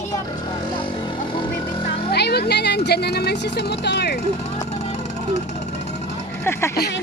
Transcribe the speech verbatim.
Ay, wag na, nandyan na naman siya sa motor.